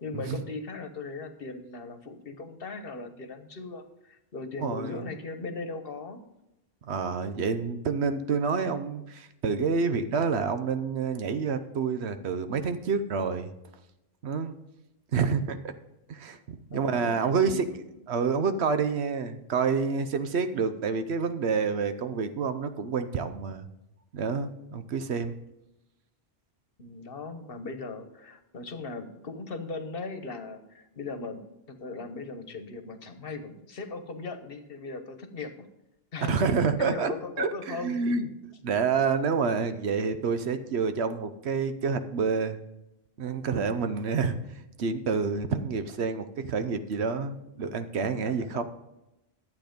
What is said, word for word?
như mấy công ty khác là tôi thấy là tiền nào là phụ phí công tác, nào là tiền ăn trưa, rồi Đúng tiền bồi dưỡng rồi. này kia, bên đây đâu có. Ờ, vậy tôi nên tôi nói ông từ cái việc đó là ông nên ờ, nhảy cho tôi là từ mấy tháng trước rồi. Ừ. Nhưng mà ông cứ xét- ừ, ông cứ coi đi nha, coi xem xét được, tại vì cái vấn đề về công việc của ông nó cũng quan trọng mà. Đó, ông cứ xem. Ừ, đó và bây giờ nói chung là cũng phân vân đấy, là bây giờ mà thật sự là bây giờ mà chuyển việc mà chẳng may mà sếp ông không nhận đi thì bây giờ tôi thất nghiệp rồi. Thì liệu có, có cứu được không? Để nếu mà vậy thì tôi sẽ chừa cho ông một cái kế hoạch B. Ừ, có thể mình chuyển từ thất nghiệp sang một cái khởi nghiệp gì đó được ăn cả ngã về không.